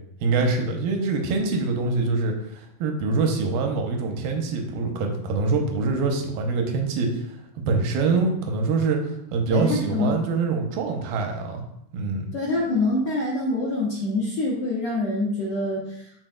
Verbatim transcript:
应该是的，因为这个天气这个东西就是，就是比如说喜欢某一种天气，不是可可能说不是说喜欢这个天气本身，可能说是呃比较喜欢就是那种状态啊，嗯。对，它可能带来的某种情绪会让人觉得